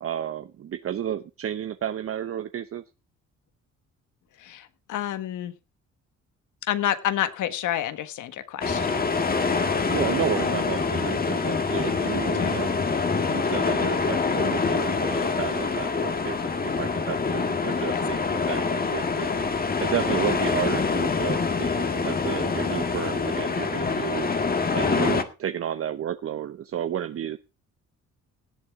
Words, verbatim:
uh, because of the changing the family matters or the case is? Um, I'm not I'm not quite sure I understand your question. Yeah, no worries. I'm not sure you can conclude. Um, you said that there's like a whole nuance to the family matter or the case of being right. That which is one hundred percent. It definitely will be harder to, you know, as the your keeper again to be taking on that workload. So it wouldn't be